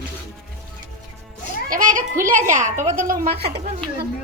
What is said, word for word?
এবার এটা খুলে যা, তবে তো লোক মা খেতে পারবে না।